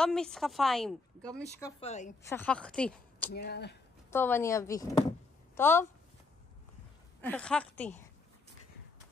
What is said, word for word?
גם משקפיים. גם משקפיים. שכחתי. יאללה. טוב, אני אביא. טוב? שכחתי.